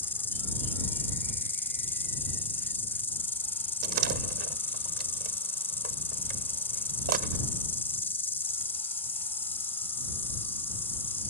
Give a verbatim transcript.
(no speech)